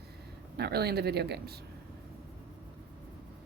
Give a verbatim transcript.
Not really into video games.